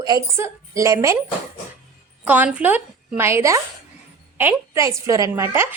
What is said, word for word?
Eggs, lemon, cornflour, maida and rice flour అనమాట.